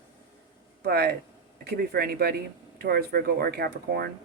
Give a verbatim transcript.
but it could be for anybody, Taurus, Virgo, or Capricorn.